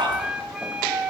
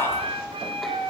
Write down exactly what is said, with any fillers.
(no speech)